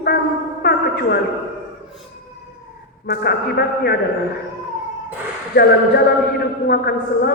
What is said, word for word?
tanpa kecuali. Maka akibatnya adalah jalan-jalan hidupmu akan selalu